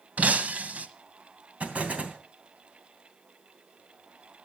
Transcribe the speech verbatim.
(no speech)